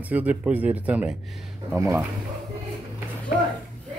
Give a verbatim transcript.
Antes e depois dele também. Vamos lá.